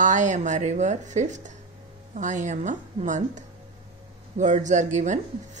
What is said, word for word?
I am a river. Fifth, I am a month. Words are given.